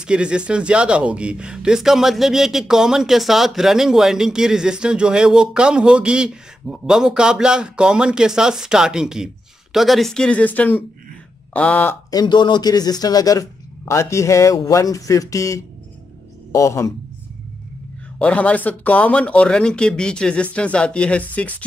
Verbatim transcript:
की रेजिस्टेंस ज़्यादा होगी। तो इसका मतलब ये कि कॉमन के साथ रनिंग वाइंडिंग की रेजिस्टेंस जो है वो कम होगी बमुकाबला कॉमन के साथ स्टार्टिंग की। तो अगर इसकी रेजिस्टेंस इन दोनों की रेजिस्टेंस अगर आती है वन फिफ्टी ओहम और हमारे साथ कॉमन और रनिंग के बीच रेजिस्टेंस आती है सिक्सटी